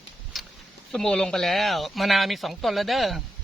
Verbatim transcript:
ส้มโอลงไปแล้วมะนาวมีสองต้นแล้วเด้อ